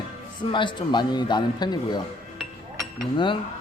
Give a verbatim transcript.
쓴맛이 좀 많이 나는 편이고요. 얘는